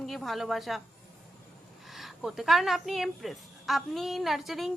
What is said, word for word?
ভালোবাসা করতে, কারণ আপনি এমপ্রেস, আপনি নার্চারিং